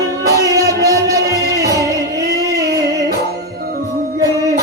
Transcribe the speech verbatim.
(no speech)